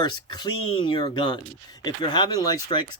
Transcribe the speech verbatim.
First, clean your gun. If you're having light strikes,